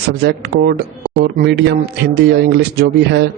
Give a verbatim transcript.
subject code और medium Hindi या English जो भी है